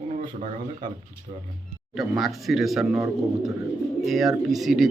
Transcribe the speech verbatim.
পনেরোশো টাকা হলে কালেক্ট করতে পারবেন। এটা মাক্সি রেসার নর কবুতরের এআরপিসিডি